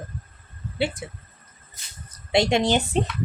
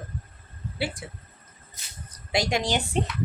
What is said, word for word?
দেখছো, তাই এটা নিয়ে এসছি।